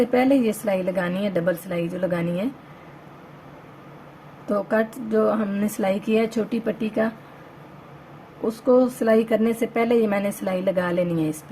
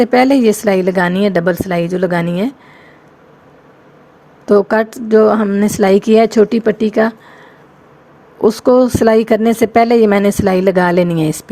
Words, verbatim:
पहले ये सिलाई लगानी है, डबल सिलाई जो लगानी है। तो कट जो हमने सिलाई किया है छोटी पट्टी का, उसको सिलाई करने से पहले ये मैंने सिलाई लगा लेनी है इस पे।